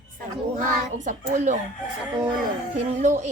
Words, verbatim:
Saguhat. O sa pulong. Sa pulong. Hinluin.